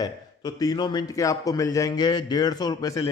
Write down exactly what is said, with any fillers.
तो तीनों मिंट के आपको मिल जाएंगे डेढ़ सौ रुपये से